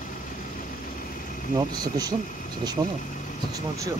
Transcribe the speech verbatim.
Ne oldu? Sıkıştın? Sıkışma mı? Sıkışma bir şey yok.